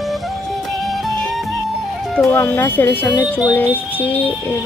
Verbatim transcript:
তো আমরা সেলের সামনে চলে এসেছি।